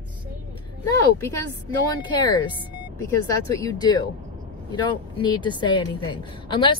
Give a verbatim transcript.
No, because no one cares. Because that's what you do. You don't need to say anything. Unless